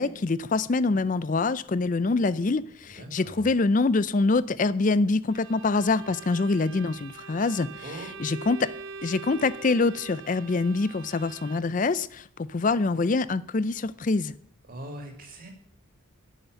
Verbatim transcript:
qu'il est trois semaines au même endroit. Je connais le nom de la ville. J'ai trouvé le nom de son hôte Airbnb complètement par hasard parce qu'un jour, il l'a dit dans une phrase. J'ai conta- j'ai contacté l'hôte sur Airbnb pour savoir son adresse, pour pouvoir lui envoyer un colis surprise. Oh, excellent.